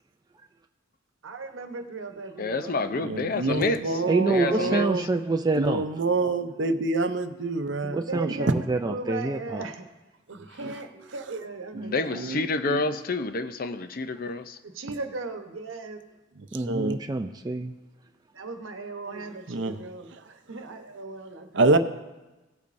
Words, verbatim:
Yeah, that's my group. They got some hits. Hey, you know, what soundtrack was that on? No, baby, I'ma do right. What soundtrack was that off? The hip hop. They was Cheetah Girls too. They were some of the Cheetah Girls. The Cheetah Girls, yes. Mm-hmm. I'm trying to see. That was my A O L. I had the Cheetah Girls. I like.